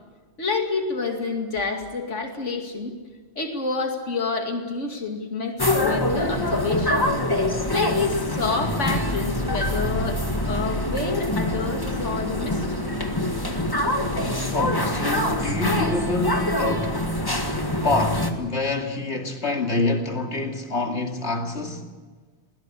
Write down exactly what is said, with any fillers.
Like it wasn't just a calculation, it was pure intuition mixed with the observation. Like it saw patterns whether uh, where others saw the mystery. Honestly, believable part where he explained the earth rotates on its axis.